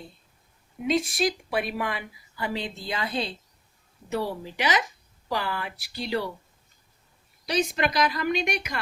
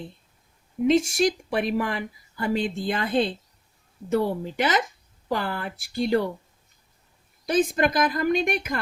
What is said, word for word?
निश्चित परिमाण हमें दिया है दो मीटर पाँच किलो। तो इस प्रकार हमने देखा